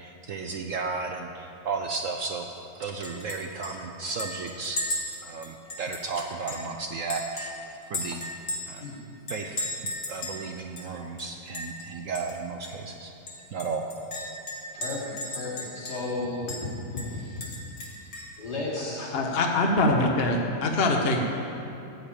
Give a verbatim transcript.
to is he God and all this stuff. So those are very common subjects um, that are talked about amongst the app for the um, faith uh, believing rooms in, in God in most cases, not all. Perfect, perfect. So let's. I, I, I try to make that. I try to take